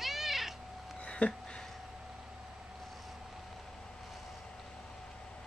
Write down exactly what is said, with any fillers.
(no speech)